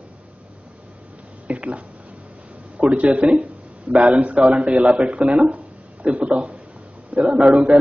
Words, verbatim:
ఇట్లా కుడి చేతిని బ్యాలెన్స్ కావాలంటే ఇలా పెట్టుకునేనా తిప్పుతాం లేదా నడుంకాయ